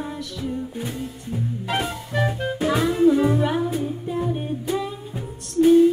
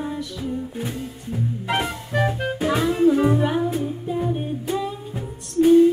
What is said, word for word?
my sugar tea. I'm a rowdy, dowdy, dance me.